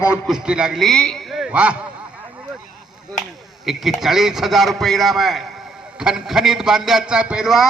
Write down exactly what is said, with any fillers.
बहुत कुस्ती लागली. वाह, एक्केचाळीस हजार रुपये इनाम आहे. खनखनीत बांध्याचा पैलवान